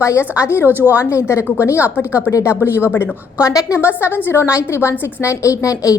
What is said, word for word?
Buyers అదే రోజు online ధరకు కొని అప్పటికప్పుడే డబ్బులు ఇవ్వబడును. Contact number seven zero nine three one six nine eight nine eight.